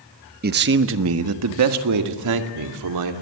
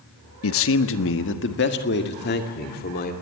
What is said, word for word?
It seemed to me that the best way to thank me for my